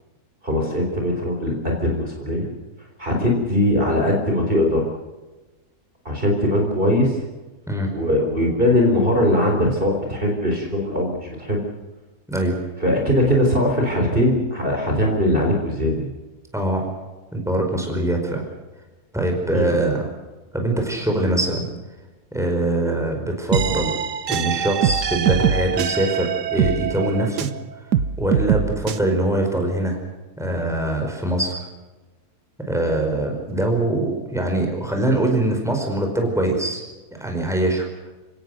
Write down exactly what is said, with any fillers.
خلاص أنت بقيت راجل قد المسؤولية، هتدّي على قد ما تقدر عشان تبان كويس و إمم. ويبان المهارة اللي عندك، سواء بتحب الشغل أو مش بتحبه. أيوه. فكده، كده سواء في الحالتين ه هتعمل اللي عليك وزيادة. آه، أنت وراك مسؤوليات فعلًا. طيب إمم. طب أنت في الشغل مثلًا آآ بتفضّل إن الشخص في بداية حياته يسافر آآ يكوّن نَفْسه، والّا بتفضّل إن هو يفضل هنا آآ في مصر؟ آآ لو يعني خلّينا نقول إن في مصر مرتّبه كويس، يعني يعيّشه.